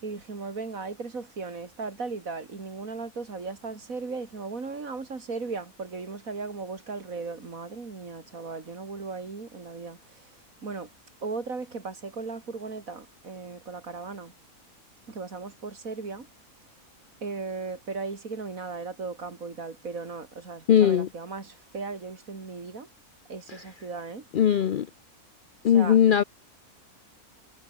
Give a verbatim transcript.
Y dijimos, venga, hay tres opciones, tal, tal y tal. Y ninguna de las dos había estado en Serbia. Y dijimos, bueno, venga, vamos a Serbia. Porque vimos que había como bosque alrededor. Madre mía, chaval, yo no vuelvo ahí en la vida. Bueno, hubo otra vez que pasé con la furgoneta, eh, con la caravana, que pasamos por Serbia. Eh, pero ahí sí que no vi nada, era todo campo y tal. Pero no, o sea, escúchame, la Mm, ciudad más fea que yo he visto en mi vida es esa ciudad, ¿eh? mm, O sea, no,